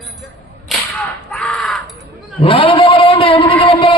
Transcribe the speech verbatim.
నాలుగవ రౌండ్ ఎనిమిది వందల